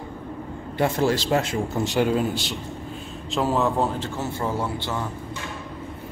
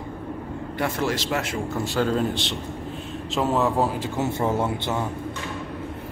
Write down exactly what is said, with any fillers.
Definitely special considering it's somewhere I've wanted to come for a long time.